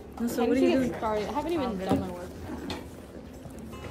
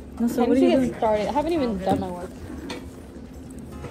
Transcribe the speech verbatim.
So what do you get started? I haven't even done my work.